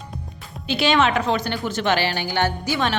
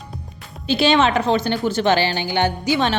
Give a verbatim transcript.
P K M വാട്ടർഫോൾസിനെ കുറിച്ച് പറയുകയാണെങ്കിൽ അതിമനോഹരം